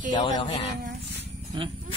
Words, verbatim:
เดี๋ยวเราให้หา